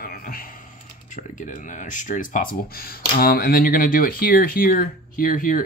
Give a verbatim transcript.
I don't know. Try to get it in there as straight as possible. Um, and then you're gonna do it here, here, here, here,